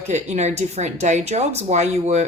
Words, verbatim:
in, you know, different day jobs, why you were